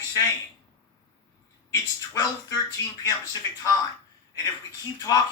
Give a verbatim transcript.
saying it's twelve thirteen p.m. Pacific time, and if we keep talking